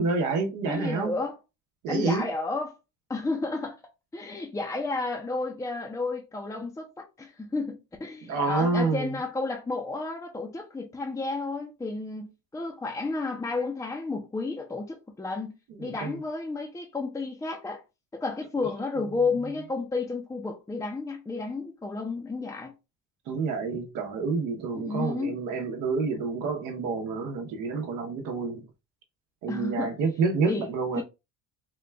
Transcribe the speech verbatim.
Đâu vậy? Giải Cái gì nào? nữa? Giải Đánh gì? giải ở giải à, đôi à, đôi cầu lông xuất sắc ở, ở À, trên à, câu lạc bộ á, nó tổ chức thì tham gia thôi, thì cứ khoảng à, ba bốn tháng một quý nó tổ chức một lần, đi đánh không. với mấy cái công ty khác á, tức là cái phường nó rồi gom mấy cái công ty trong khu vực đi đánh nhá, đi đánh cầu lông đánh giải. Đúng vậy, trời ước gì tôi cũng có một Ừ. em em tôi ước gì tôi cũng có một em bồ nữa, nó chịu đánh cầu lông với tôi. Em dài nhất nhất nhất bạn Kỳ luôn kỳ à.